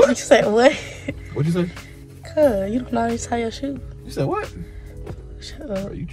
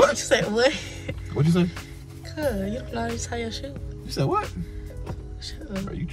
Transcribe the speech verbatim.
What you say? What? What'd you say? Cuz, you don't know how to tie your shoe. You said what? Shut up. Are you